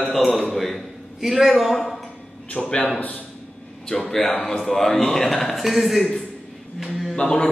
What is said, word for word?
Todos, güey. Y luego... chopeamos. Chopeamos todavía. Sí, sí, sí. Vámonos.